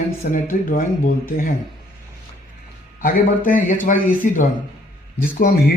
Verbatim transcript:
And sanitary drawing बोलते हैं। आगे बढ़ते हैं एच वाई ए सी ड्राइंग, जिसको हम हीट